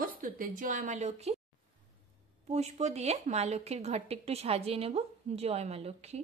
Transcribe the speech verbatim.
প্রস্তুতে জয় মা লক্ষ্মী পুষ্প দিয়ে মা লক্ষ্মীর ঘরটি একটু সাজিয়ে নেব। জয় মা লক্ষ্মী।